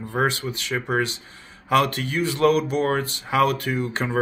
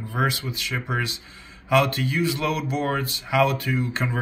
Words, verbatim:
converse with shippers, how to use load boards, how to convert